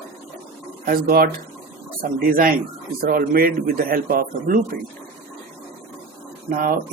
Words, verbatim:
has got some design. These are all made with the help of a blueprint. Now